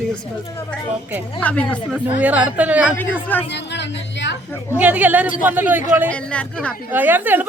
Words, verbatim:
new year അടുത്ത എല്ലാവർക്കും happy